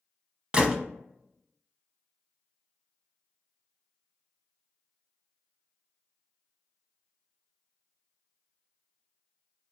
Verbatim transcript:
(no speech)